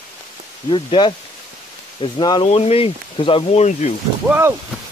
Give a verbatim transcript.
Your death is not on me, because I warned you. Whoa!